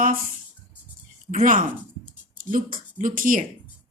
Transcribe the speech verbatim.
of ground. Look, look here.